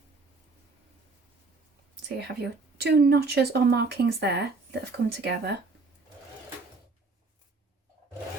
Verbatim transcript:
So you have your two notches or markings there that have come together.